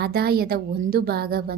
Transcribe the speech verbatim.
ಆದಾಯದ ಒಂದು ಭಾಗವನ್ನು